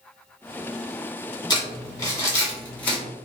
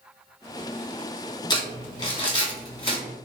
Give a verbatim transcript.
(no speech)